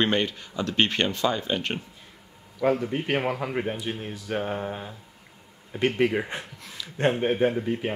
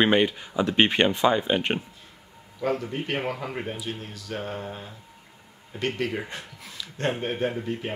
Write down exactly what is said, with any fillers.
we made on the B P M five engine? Well, the B P M one hundred engine is uh, a bit bigger than the, than the B P M